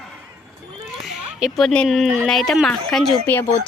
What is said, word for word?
ఇప్పుడు నేనైతే మా అక్కని చూపించబోతున్నాను.